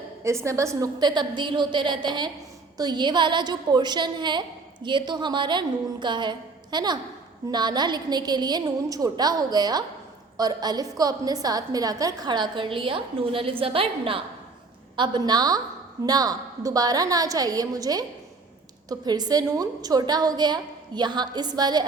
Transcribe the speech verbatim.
इसमें बस नुक्ते तब्दील होते रहते हैं। तो ये वाला जो पोर्शन है ये तो हमारा नून का है, है ना। नाना लिखने के लिए नून छोटा हो गया और अलिफ को अपने साथ मिलाकर खड़ा कर लिया, नून अलिफ ज़बर ना। अब ना ना दोबारा ना चाहिए मुझे, तो फिर से नून छोटा हो गया। यहाँ इस वाले